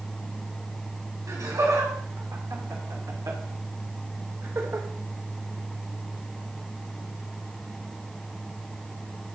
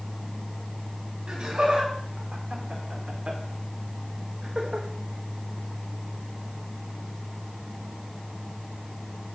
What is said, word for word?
(no speech)